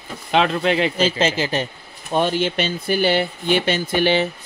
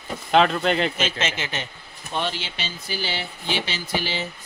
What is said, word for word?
साठ रुपए का एक पैकेट है। और ये पेंसिल है, ये पेंसिल है